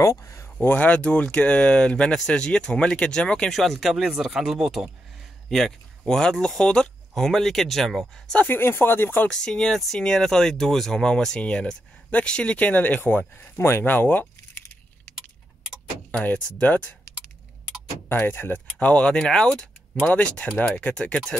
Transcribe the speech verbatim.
وهادو البنفسجيات هما اللي كيتجمعوا كيمشيو عند الكابلي الزرق عند البوطون ياك، وهاد الخضر هما اللي كيتجمعوا صافي. اون فوا غادي يبقاو لك السينيانات السينيانات غادي دوزهم، هما سينيانات. داكشي اللي كاين الاخوان. المهم ها هو، ها هي تسدات، ها هي تحلات، ها هو غادي نعاود ما غاديش تحل، ها هي كت... كت...